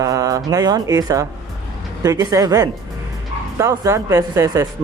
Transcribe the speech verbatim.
Uh, ngayon is uh, thirty-seven thousand pesos